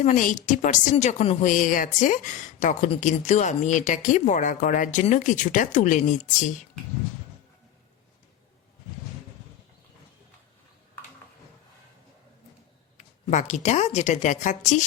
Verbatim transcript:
মানে eighty percent যখন হয়ে গেছে তখন কিন্তু আমি এটাকে বড়া করার জন্য কিছুটা তুলে নিচ্ছি। বাকিটা যেটা দেখাচ্ছি